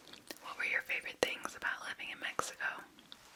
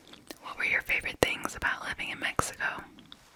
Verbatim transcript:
What were your favorite things about living in Mexico?